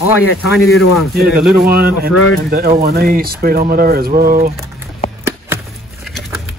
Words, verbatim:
Oh yeah, tiny little ones. Yeah, the little one and, and the L one E speedometer as well.